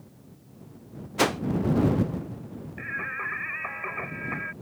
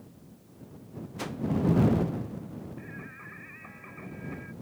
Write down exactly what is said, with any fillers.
(no speech)